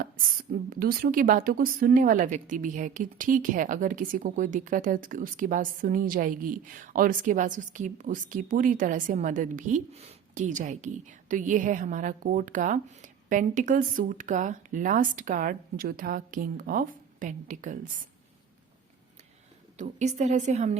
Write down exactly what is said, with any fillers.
दूसरों की बातों को सुनने वाला व्यक्ति भी है कि ठीक है, अगर किसी को कोई दिक्कत है तो उसकी बात सुनी जाएगी और उसके बाद उसकी उसकी पूरी तरह से मदद भी की जाएगी। तो ये है हमारा कोर्ट का पेंटिकल सूट का लास्ट कार्ड जो था किंग ऑफ पेंटिकल्स। तो इस तरह से हमने